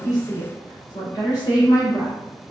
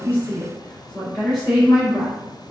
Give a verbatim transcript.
You see it, so I'd better save my breath.